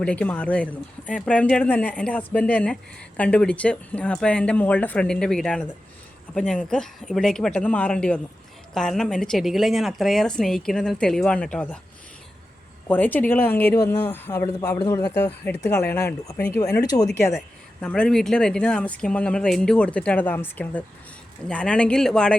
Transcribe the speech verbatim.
ഇവിടേക്ക് മാറുമായിരുന്നു. പ്രേംചേട്ടൻ തന്നെ, എൻ്റെ ഹസ്ബൻഡ് തന്നെ കണ്ടുപിടിച്ച്, അപ്പോൾ എൻ്റെ മോളുടെ ഫ്രണ്ടിൻ്റെ വീടാണിത്. അപ്പോൾ ഞങ്ങൾക്ക് ഇവിടേക്ക് പെട്ടെന്ന് മാറേണ്ടി വന്നു. കാരണം എൻ്റെ ചെടികളെ ഞാൻ അത്രയേറെ സ്നേഹിക്കുന്നതിന് തെളിവാണ് കേട്ടോ അത്. കുറേ ചെടികൾ അങ്ങേര് വന്ന് അവിടുന്ന് അവിടുന്ന് ഇവിടുന്നൊക്കെ എടുത്ത് കളയണ കണ്ടു. അപ്പോൾ എനിക്ക് എന്നോട് ചോദിക്കാതെ, നമ്മളൊരു വീട്ടിൽ റെൻറ്റിന് താമസിക്കുമ്പോൾ നമ്മൾ റെൻറ്റ് കൊടുത്തിട്ടാണ് താമസിക്കുന്നത്. ഞാനാണെങ്കിൽ വാടക